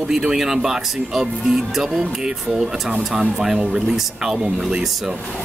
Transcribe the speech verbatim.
We'll be doing an unboxing of the double gatefold Automaton vinyl release album release. So